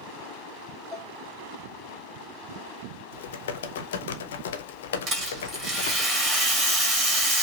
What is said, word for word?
(no speech)